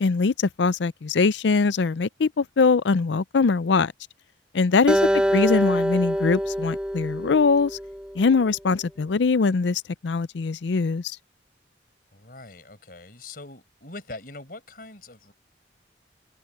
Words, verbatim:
can lead to false accusations or make people feel unwelcome or watched. And that is a big reason why many groups want clear rules and more responsibility when this technology is used. Right. Okay. So with that, you know, what kinds of